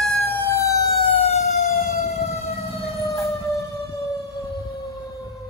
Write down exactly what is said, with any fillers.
(no speech)